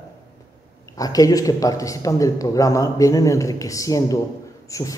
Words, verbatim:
aquellos que participan del programa vienen enriqueciendo su